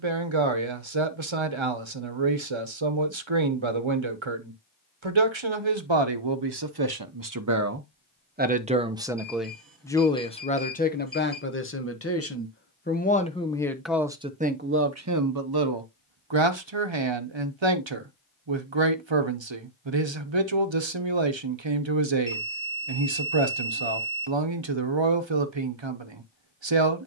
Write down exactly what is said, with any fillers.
Berengaria sat beside Alice in a recess somewhat screened by the window curtain. "Production of his body will be sufficient, Mister Barrow," added Durham cynically. Julius, rather taken aback by this invitation from one whom he had cause to think loved him but little, grasped her hand and thanked her with great fervency, but his habitual dissimulation came to his aid, and he suppressed himself. Belonging to the Royal Philippine Company, sailed